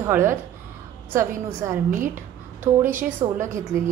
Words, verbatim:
हळद, चवीनुसार मीठ, थोडीशी सोलं घेतलेली